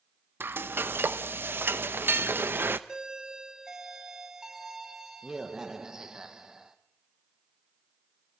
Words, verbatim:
You have been a